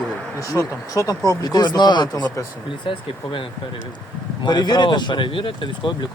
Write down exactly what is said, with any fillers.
І що там? Що там про облікові документи написано? Поліцейський повинен перевірити. Перевірити, перевірити військовий облік.